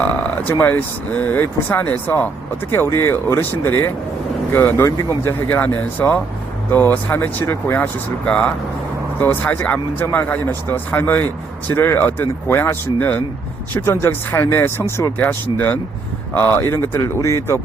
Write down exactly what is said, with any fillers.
아, 정말 이 부산에서 어떻게 우리 어르신들이 그 노인빈곤 문제 해결하면서 또 삶의 질을 고양할 수 있을까, 또 사회적 안문정만을 가지면서도 삶의 질을 어떤 고양할 수 있는 실존적 삶의 성숙을 깨할 수 있는 어, 이런 것들을 우리 또